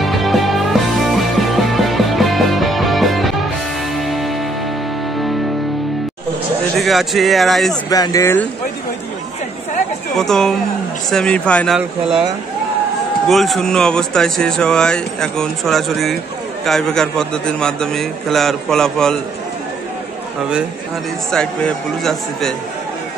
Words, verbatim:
এদিকে আছে এরাইস ব্যান্ডেল, প্রথম সেমিফাইনাল খেলা গোল শূন্য অবস্থায় শেষ হওয়ায় এখন সরাসরি টাইব্রেকার পদ্ধতির মাধ্যমে খেলার ফলাফল হবে। আর এই সাইড पे ब्लू जर्सी पे